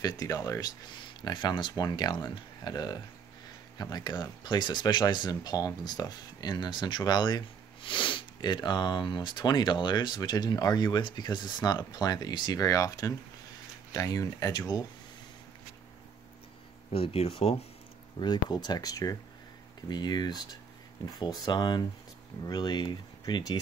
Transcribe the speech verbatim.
fifty dollars. And I found this one gallon at a kind of like a place that specializes in palms and stuff in the Central Valley. It um, was twenty dollars, which I didn't argue with because it's not a plant that you see very often. Dioun Edgewool. Really beautiful. Really cool texture. Can be used in full sun. It's really pretty decent.